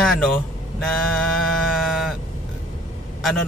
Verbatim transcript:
ano na ano